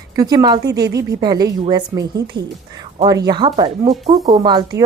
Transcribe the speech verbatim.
क्योंकि मालती दीदी भी पहले यूएस में ही थी और यहाँ पर मुक्कू को मालती